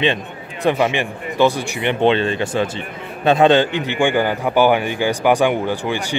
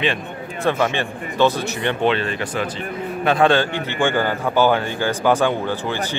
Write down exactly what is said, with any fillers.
面正反面都是曲面玻璃的一个设计。那它的硬体规格呢，它包含了一个 S 八三五 的处理器。